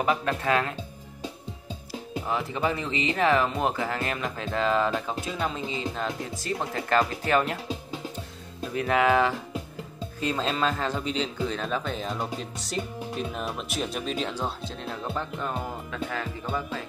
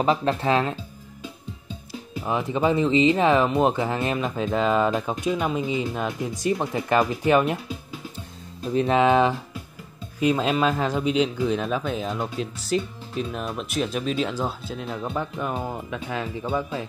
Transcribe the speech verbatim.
các bác đặt hàng ấy. Ờ, thì các bác lưu ý là mua ở cửa hàng em là phải đặt cọc trước năm mươi nghìn là tiền ship bằng thẻ cào Viettel nhé. Bởi vì là khi mà em mang hàng cho bưu điện gửi là đã phải nộp tiền ship, tiền vận chuyển cho bưu điện rồi, cho nên là các bác đặt hàng thì các bác phải